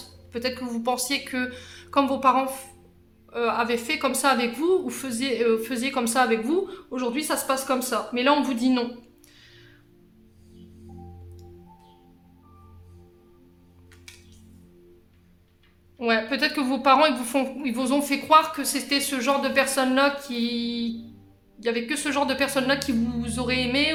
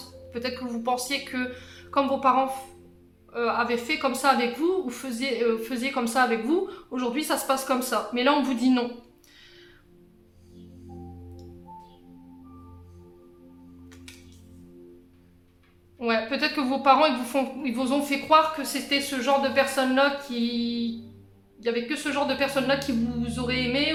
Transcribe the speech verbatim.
Peut-être que vous pensiez que comme vos parents euh, avaient fait comme ça avec vous, ou faisaient, euh, faisaient comme ça avec vous, aujourd'hui ça se passe comme ça. Mais là on vous dit non. Ouais, peut-être que vos parents ils vous, font, ils vous ont fait croire que c'était ce genre de personne-là qui... Il n'y avait que ce genre de personne-là qui vous aurait aimé.